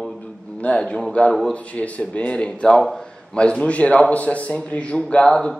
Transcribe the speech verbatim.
né, de um lugar ou outro te receberem e tal, mas no geral você é sempre julgado